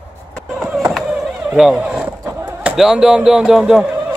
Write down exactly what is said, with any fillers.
Bravo. Devam devam devam devam devam.